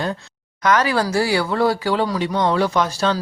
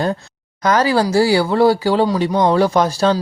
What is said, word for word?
Harry வந்து எவ்வளோக்கு எவ்வளோ முடியுமோ அவ்வளோ ஃபாஸ்ட்டாக